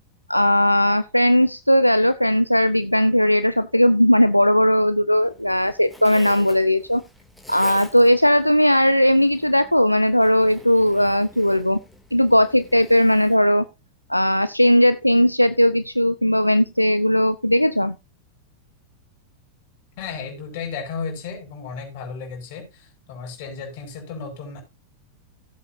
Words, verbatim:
আহ friends তো গেল, friends আর big bang theory, এটা সব থেকে মানে বড় বড় দুটো সিটকমের নাম বলে দিয়েছো। আহ তো এছাড়া তুমি আর এমনি কিছু দেখো, মানে ধরো একটু আহ, কি বলবো, একটু গথিক টাইপের, মানে ধরো আহ স্ট্রেঞ্জার থিংস জাতীয় কিছু, কিংবা ওয়েনসডে, এগুলো কি দেখেছো? হ্যাঁ হ্যাঁ, এই দুটাই দেখা হয়েছে এবং অনেক ভালো লেগেছে। তোমার স্ট্রেঞ্জার থিংস এর তো নতুন